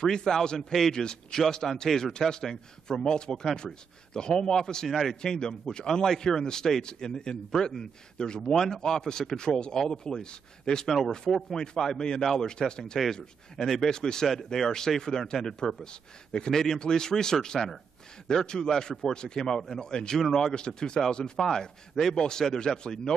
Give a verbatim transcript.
three thousand pages just on TASER testing from multiple countries. The Home Office in the United Kingdom, which unlike here in the States, in, in Britain, there's one office that controls all the police. They spent over four point five million dollars testing TASERs, and they basically said they are safe for their intended purpose. The Canadian Police Research Center, their two last reports that came out in, in June and August of two thousand five, they both said there's absolutely no